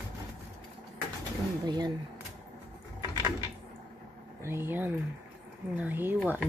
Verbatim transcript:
Ano ba yan? Ayan. Nahiwa